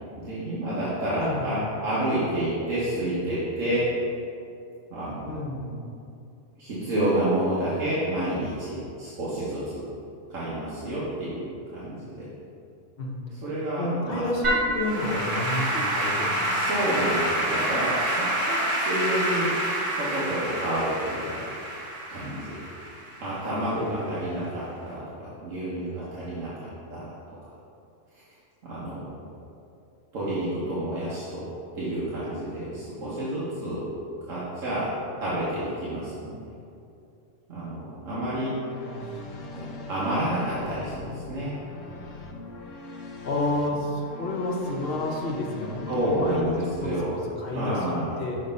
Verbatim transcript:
で、今だったら、あ歩いて行って空いてて、あの、必要なものだけ毎日少しずつ買いますよっていう感じで。うん。それが、まあ、買いまあ出し用にもなりにくいってことですか？そうですね。だから、ついでにちょこちょこ買うっていう感じ。あ、卵が足りなかったとか、牛乳が足りなかったとか、あの、鶏肉ともやしとっていう感じで、少しずつ買っちゃ食べていきますので、あの、あまり余らなかったりしますね。ああ、それは素晴らしいですね。ほんとにそうなん毎日ですよ。コツコツ買い出し行っああ。て